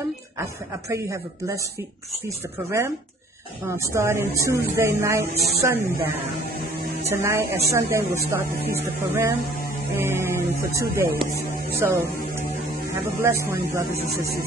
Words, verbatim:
I, I pray you have a blessed Feast of Purim, um, starting Tuesday night, sundown. Tonight at sundown, we'll start the Feast of Purim, and for two days. So, have a blessed one, brothers and sisters.